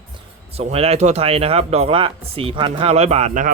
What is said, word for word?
ส่งให้ได้ทั่วไทยนะครับดอกละ สี่พันห้าร้อย บาทนะครับ